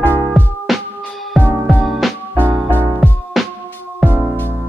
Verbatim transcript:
(no speech)